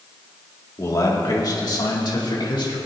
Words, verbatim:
Will add page to scientific history.